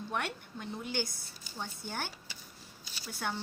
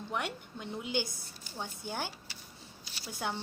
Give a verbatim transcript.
Puan menulis wasiat bersama